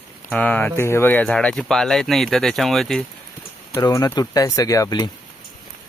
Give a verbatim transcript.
हा ते हे बघा झाडाची पाला आहेत ना इथं, त्याच्यामुळे ती रोवणं तुटताय सगळी आपली.